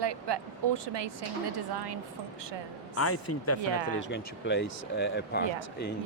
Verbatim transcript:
Like, but automating the design functions. I think definitely yeah. is going to play a, a part yeah. in